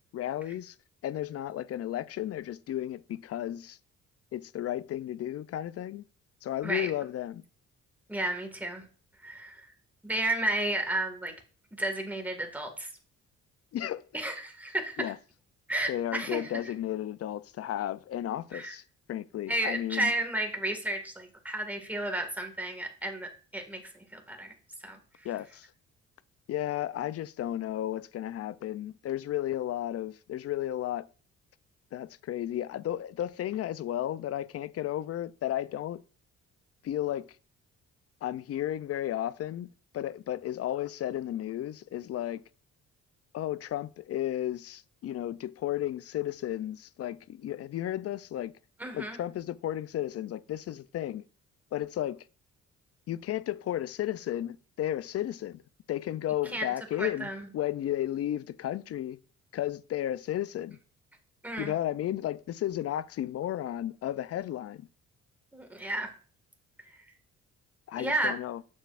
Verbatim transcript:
rallies, and there's not like an election. They're just doing it because it's the right thing to do, kind of thing. So I really right. love them. Yeah, me too. They are my um, like designated adults. Yes, they are good designated adults to have in office. Frankly, I, I mean, try and like research like how they feel about something, and it makes me feel better. So yes, yeah. I just don't know what's gonna happen. There's really a lot of there's really a lot. That's crazy. The the thing as well that I can't get over, that I don't feel like I'm hearing very often, but but is always said in the news, is like, oh, Trump is, you know, deporting citizens. Like, you, have you heard this? Like, mm-hmm. like, Trump is deporting citizens. Like, this is a thing. But it's like, you can't deport a citizen. They're a citizen. They can go back in them when they leave the country because they're a citizen. Mm. You know what I mean? Like, this is an oxymoron of a headline. Yeah. I yeah. just don't know.